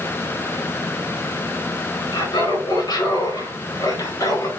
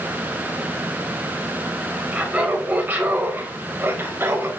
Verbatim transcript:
You better watch out. I can count